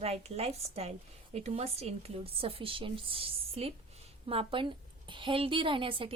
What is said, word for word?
right lifestyle. It must include sufficient sleep. मग आपण healthy राहण्यासाठी